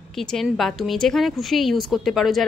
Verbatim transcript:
Kitchen, বাথরুমে যেখানে খুশি ইউজ করতে পারো। যারা